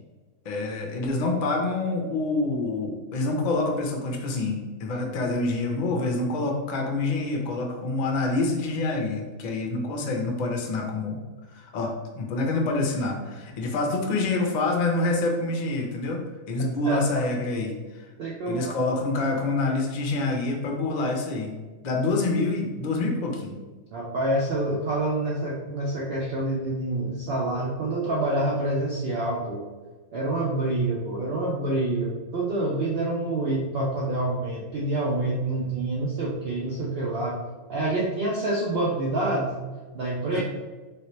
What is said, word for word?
É, eles não pagam o. Eles não colocam a pessoa como, tipo assim, ele vai trazer um engenheiro novo, eles não colocam o cara como engenheiro, colocam como analista de engenharia, que aí ele não consegue, não pode assinar como. Ó, não é que ele não pode assinar. Ele faz tudo que o engenheiro faz, mas não recebe como engenheiro, entendeu? Eles burlam essa É, regra aí. sei Eles como. colocam um cara como analista de engenharia para burlar isso aí. Dá doze mil e doze mil e pouquinho. Rapaz, essa, falando nessa, nessa questão de, de, de salário, quando eu trabalhava presencial, pô, era uma briga, pô, era uma briga. Toda vida era um moído para poder aumento, pedir aumento, não tinha, não sei o que, não sei o que lá. Aí a gente tinha acesso ao banco de dados da empresa,